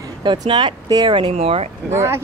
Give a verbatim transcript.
So it's not there anymore. We're